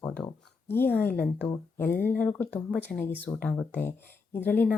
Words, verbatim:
ಈ ಆಯಿಲ್ ಅಂತೂ ಎಲ್ಲರಿಗೂ ತುಂಬ ಚೆನ್ನಾಗಿ ಸೂಟ್ ಆಗುತ್ತೆ. ಇದರಲ್ಲಿ